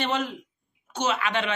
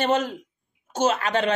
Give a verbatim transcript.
को आधारमा